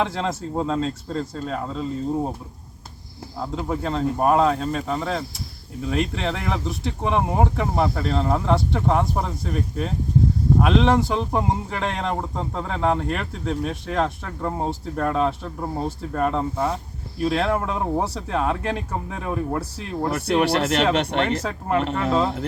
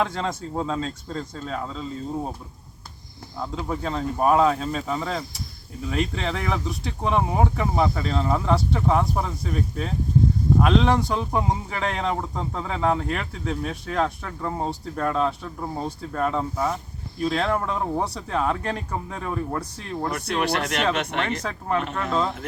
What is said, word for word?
ಆರು ಜನ ಸಿಗ್ಬೋದು ನನ್ನ ಎಕ್ಸ್ಪೀರಿಯೆನ್ಸಲ್ಲಿ, ಅದರಲ್ಲಿ ಇವರು ಒಬ್ಬರು. ಅದ್ರ ಬಗ್ಗೆ ನನಗೆ ಭಾಳ ಹೆಮ್ಮೆ. ಅಂದರೆ ಇದು ರೈತರಿಗೆ ಅದೇ ಹೇಳೋ ದೃಷ್ಟಿಕೋನ ನೋಡ್ಕೊಂಡು ಮಾತಾಡಿ ನಾನು, ಅಂದರೆ ಅಷ್ಟು ಟ್ರಾನ್ಸ್ಪರೆನ್ಸಿ ವ್ಯಕ್ತಿ. ಅಲ್ಲೊಂದು ಸ್ವಲ್ಪ ಮುಂದ್ಗಡೆ ಏನಾಗ್ಬಿಡ್ತು ಅಂತಂದರೆ, ನಾನು ಹೇಳ್ತಿದ್ದೆ ಮೇಷ್ಟ್ರಿ ಅಷ್ಟು ಡ್ರಮ್ ಔಷಧಿ ಬೇಡ ಅಷ್ಟು ಡ್ರಮ್ ಔಷಧಿ ಬೇಡ ಅಂತ. ಇವ್ರು ಏನಾಗ್ಬಿಡೋದ್ರೆ ಹೋದ ಸತಿ ಆರ್ಗ್ಯಾನಿಕ್ ಕಂಪ್ನಿಯವ್ರಿಗೆ ಒಡಿಸಿ ಒಡಿಸಿ ಒಡಿಸಿ ಅದಕ್ಕೆ ಮೈಂಡ್ ಸೆಟ್ ಮಾಡ್ಕೊಂಡು